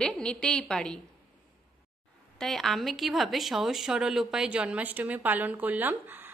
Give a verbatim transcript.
নিতেই পারি। তাই আমি কিভাবে সহজ সরল উপায়ে জন্মাষ্টমী পালন করলাম